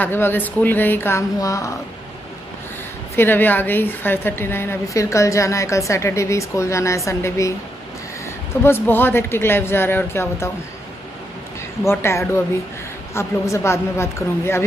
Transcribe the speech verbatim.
आगे वागे स्कूल गई, काम हुआ, फिर अभी आ गई फाइव थर्टी नाइन। अभी फिर कल जाना है, कल सैटरडे भी स्कूल जाना है, संडे भी। तो बस बहुत हेक्टिक लाइफ जा रहा है और क्या बताऊँ, बहुत टायर्ड हूँ। अभी आप लोगों से बाद में बात करूँगी। अभी